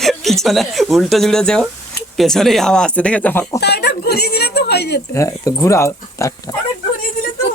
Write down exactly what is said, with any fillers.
পিছনে উল্টো জুড়েছে ও, পেছনেই হাওয়া আসতে দেখেছো? তো ঘুরাও তাকটা।